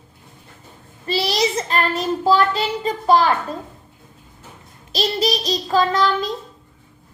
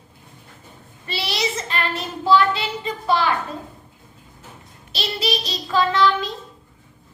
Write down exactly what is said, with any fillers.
plays an important part in the economy,